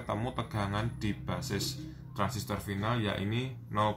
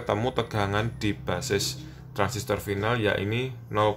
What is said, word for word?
ketemu tegangan di basis transistor final, ya ini nol